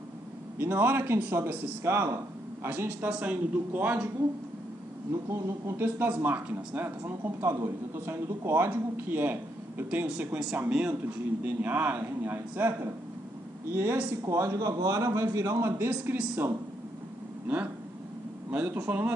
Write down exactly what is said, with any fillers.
E na hora que a gente sobe essa escala, a gente está saindo do código no, no contexto das máquinas, né? Estou falando de computadores. Eu estou saindo do código, que é, eu tenho sequenciamento de D N A, R N A, etcétera. E esse código agora vai virar uma descrição, né? Mas eu estou falando